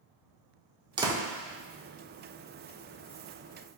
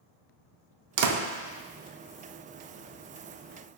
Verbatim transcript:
(no speech)